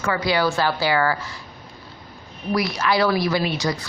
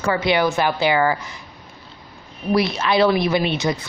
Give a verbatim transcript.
Scorpios out there, we I don't even need to explain